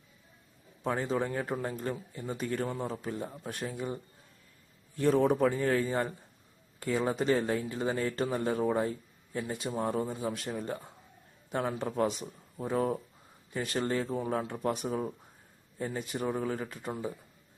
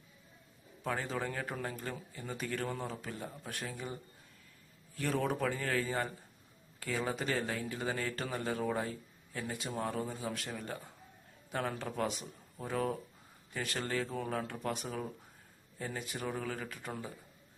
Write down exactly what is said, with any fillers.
പണി തുടങ്ങിയിട്ടുണ്ടെങ്കിലും ഇന്ന് തീരുമെന്ന് ഉറപ്പില്ല. പക്ഷേങ്കിൽ ഈ റോഡ് പണിഞ്ഞു കഴിഞ്ഞാൽ കേരളത്തിലെ അല്ല ഇന്ത്യയിൽ തന്നെ ഏറ്റവും നല്ല റോഡായി എൻ എച്ച് മാറുമെന്നൊരു സംശയമില്ല. ഇതാണ് അണ്ടർപാസ്. ഓരോ ജംഗ്ഷനിലേക്കുമുള്ള അണ്ടർപാസുകൾ എൻ എച്ച് റോഡുകളിൽ ഇട്ടിട്ടുണ്ട്.